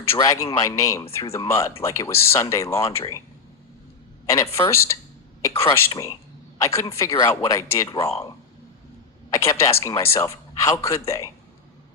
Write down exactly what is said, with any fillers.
dragging my name through the mud like it was Sunday laundry. And at first, it crushed me. I couldn't figure out what I did wrong. I kept asking myself, how could they?